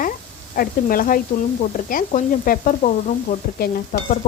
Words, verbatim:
அடுத்து மிளகாய் தூளும் போட்டிருக்கேன், கொஞ்சம் பெப்பர் பவுடரும் போட்டிருக்கேங்க. பெப்பர்